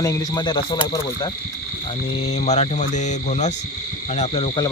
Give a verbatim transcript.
इंग्लिशमध्ये रसोलायपर बोलतात आणि मराठीमध्ये घोणस आणि आपल्या लोकल